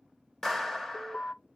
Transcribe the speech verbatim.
(no speech)